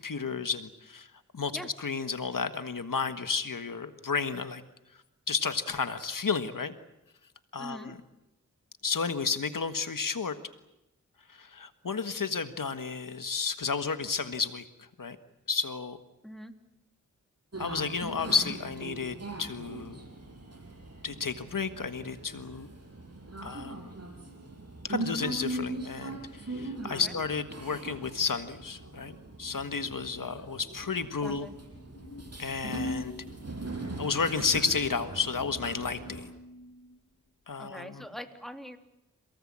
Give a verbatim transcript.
computers and multiple Yeah. screens and all that, I mean, your mind, your s- your your brain, are like just starts kind of feeling it, right? Mhm. Um, so, anyways, to make a long story short, one of the things I've done is because I was working seven days a week, right? So Mhm. I was like, you know, obviously I needed to to take a break. I needed to um, kind of do things differently, and I Okay. started working with Sundays. Right, Sundays was uh, was pretty brutal, Gotcha. and I was working six to eight hours, so that was my light day. Okay. So Um, like on your